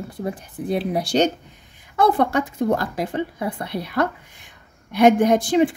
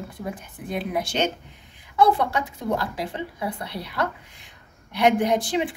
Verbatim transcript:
مكتوبه تحت ديال النشيد، او فقط كتبوا الطفل راه صحيحه. هاد هادشي